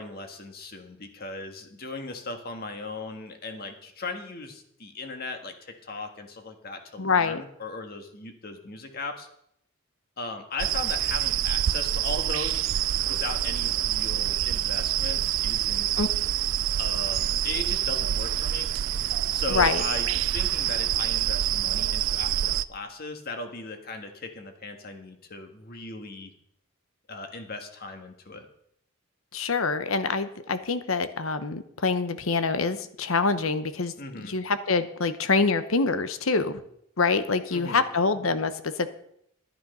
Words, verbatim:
lessons soon because doing this stuff on my own and like trying to use the internet like TikTok and stuff like that to Right. learn or, or those you- those music apps. Um, I found that having access to all those without any real investment isn't Mm. um, it just doesn't work for me. So Right. I'm thinking that if I invest money into actual classes, that'll be the kind of kick in the pants I need to really uh, invest time into it. Sure, and I th I think that, um, playing the piano is challenging because Hmm. you have to, like, train your fingers too, right? Like, you have to Hmm. hold them a specific.